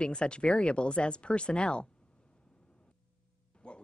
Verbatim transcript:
such variables as personnel.